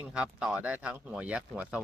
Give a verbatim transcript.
ครับต่อได้ทั้งหัวยักษ์หัวส